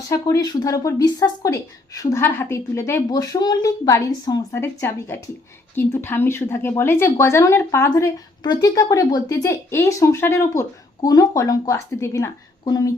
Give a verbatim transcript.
ভরসা করে সুধার ওপর বিশ্বাস করে সুধার হাতে তুলে দেয় বসু মল্লিক বাড়ির সংসারের চাবিকাঠি। কিন্তু ঠাম্মি সুধাকে বলে যে গজাননের পা ধরে প্রতিজ্ঞা করে বলতে যে এই সংসারের ওপর কোনো কলঙ্ক আসতে দেবে না, কোনো